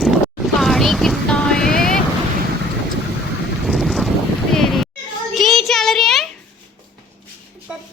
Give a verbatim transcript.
ਪਾਣੀ ਕਿੰਨਾ ਏ ਤੇਰੇ। ਕੀ ਚੱਲ ਰਿਹਾ ਹੈ?